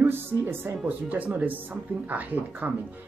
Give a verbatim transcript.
You see a signpost, you just know there's something ahead coming.